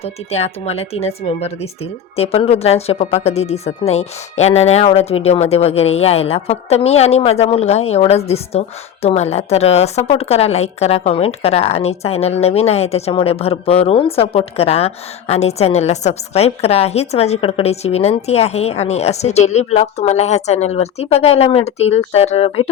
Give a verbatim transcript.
तर तिथे आ तुम्हाला तीनच मेंबर दिसतील, ते पण रुद्रांशचे पप्पा कधी दिसत नाही, यांना नाही आवडत व्हिडिओमध्ये वगैरे यायला, फक्त मी आणि माझा मुलगा एवढंच दिसतो तुम्हाला. तर सपोर्ट करा, लाईक करा, कमेंट करा आणि चॅनल नवीन आहे त्याच्यामुळे भरभरून सपोर्ट करा आणि चॅनलला सबस्क्राईब करा, हीच माझी कडकडीची विनंती आहे. आणि असे डेली ब्लॉग तुम्हाला ह्या चॅनलवरती बघायला मिळतील. तर भेटू